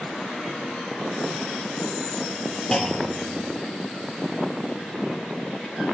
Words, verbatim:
(no speech)